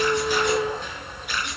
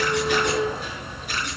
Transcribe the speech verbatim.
(no speech)